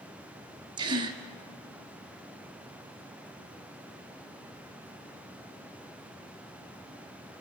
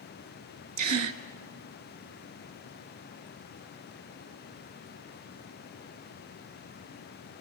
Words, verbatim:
(no speech)